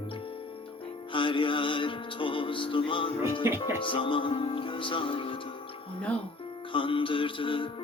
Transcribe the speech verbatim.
Her yer toz dumandı, zaman göz ardı. Oh no. Kandırdı.